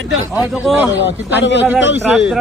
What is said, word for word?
Oh, doko.